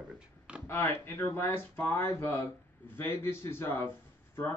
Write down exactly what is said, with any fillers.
All right, in their last five, uh, Vegas is uh, front